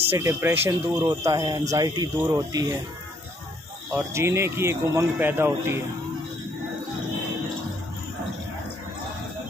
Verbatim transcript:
इससे डिप्रेशन दूर होता है, एंजाइटी दूर होती है और जीने की एक उमंग पैदा होती है।